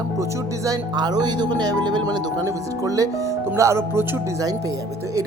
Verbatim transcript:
প্রচুর ডিজাইন আরও এই দোকানে অ্যাভেলেবেল, মানে দোকানে ভিজিট করলে তোমরা আরও প্রচুর ডিজাইন পেয়ে যাবে। তো